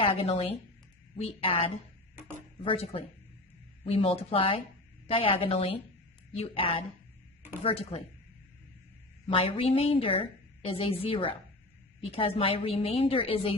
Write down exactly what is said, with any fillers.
diagonally, we add vertically. We multiply diagonally, you add vertically. My remainder is a zero. Because my remainder is a